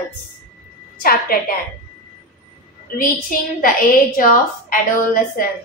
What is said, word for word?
Chapter ten. Reaching the age of adolescence.